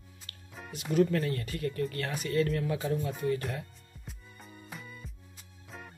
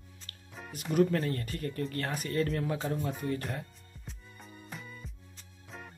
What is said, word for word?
इस ग्रुप में नहीं है, ठीक है, क्योंकि यहाँ से ऐड मेंबर करूँगा तो ये जो है